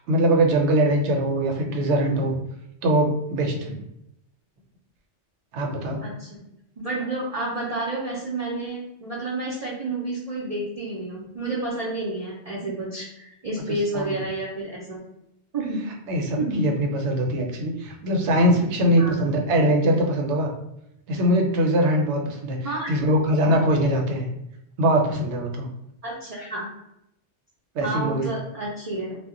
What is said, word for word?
मतलब अगर जंगल एडवेंचर हो या फिर ट्रेजर हंट हो तो बेस्ट। आप बताओ। अच्छा, बट जो आप बता रहे हो वैसे मैंने, मतलब मैं इस टाइप की मूवीज कोई देखती ही नहीं हूँ, मुझे पसंद ही नहीं है ऐसे कुछ अच्छा स्पेस वगैरह साइंस, या फिर ऐसा। नहीं सबकी अपनी पसंद होती है एक्चुअली। मतलब साइंस फिक्शन नहीं हाँ पसंद है, एडवेंचर तो पसंद होगा। जैसे मुझे ट्रेजर हंट बहुत पसंद है, हाँ। जिसमें वो खजाना खोजने जाते हैं, बहुत पसंद है वो तो। अच्छा हाँ। वैसी हाँ वो मूवीज। तो अच्छी है।